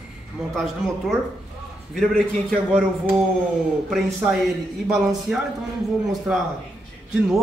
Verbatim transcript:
Montagem do motor. Virabrequim aqui agora eu vou prensar ele e balancear, então eu não vou mostrar de novo.